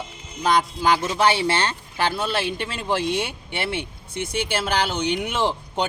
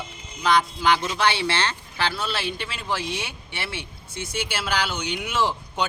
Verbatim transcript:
మా మా గురుబాయి మే కర్నూలులో ఇంటి మీదకి పోయి ఏమి సీసీ కెమెరాలు ఇండ్లు